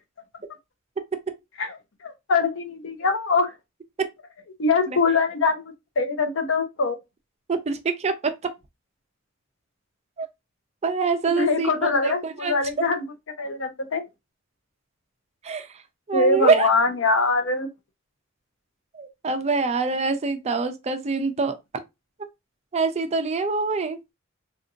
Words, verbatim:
पढ़ती नहीं थी क्या वो? यार स्कूल वाले जानबूझ के फेल करते थे उसको। मुझे क्या पता, पर ऐसा तो मेरे को सीन तो होता है लगा कुछ स्कूल वाले अच्छा। जानबूझ के फेल करते थे। हे अरे भगवान यार। अबे यार ऐसे ही था उसका सीन तो, ऐसी तो नहीं है वो भाई।